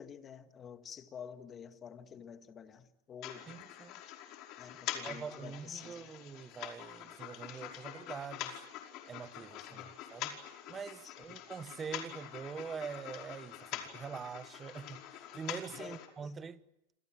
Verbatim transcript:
ali, né, o psicólogo daí, a forma que ele vai trabalhar. Ou, né, vai evoluindo e vai desenvolvendo outras habilidades emotivas também, sabe? Mas um conselho que eu dou é, é isso, assim, tipo, relaxa. Primeiro se encontre